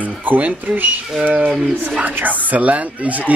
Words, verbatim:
Coentros, um, cilantro, cilantro.